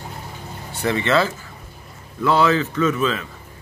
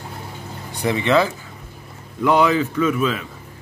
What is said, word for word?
So there we go. Live bloodworm.